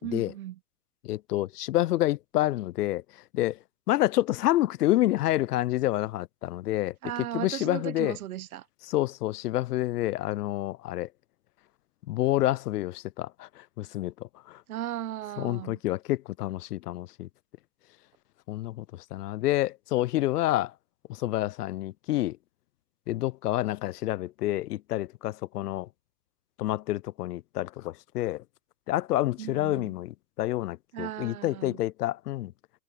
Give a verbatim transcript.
うんうで、ん。えっと、芝生がいっぱいあるので、で、まだちょっと寒くて海に入る感じではなかったので、で、結ああ、局私の時も芝生でそうでした。そうそう、芝生でね、あの、あれ、ボール遊びをしてた、娘と。そんああ。時は結構楽しい楽しいっつって。そんなことしたな。で、そう、お昼はお蕎麦屋さんに行き、で、どっかはなんか調べて行ったりとか、そこの泊まってるとこに行ったりとかして、で、あとは、うん、美らうん。海も行ったような記憶行った行った行っああ。た行った。うん。